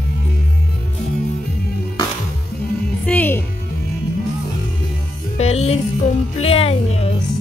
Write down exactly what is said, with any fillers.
Sí. ¡Feliz cumpleaños!